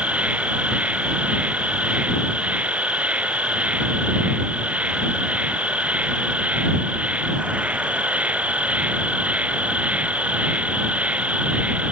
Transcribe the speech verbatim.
(no speech)